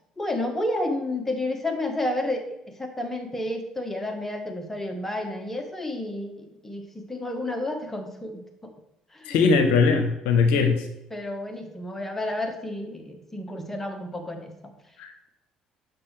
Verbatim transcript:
Bueno, voy a interiorizarme, o sea, a ver exactamente esto y a darme alta el usuario en Binance y eso, y, y si tengo alguna duda te consulto. Sí, no hay problema, cuando quieras. Pero buenísimo, voy a ver a ver si, si incursionamos un poco en eso.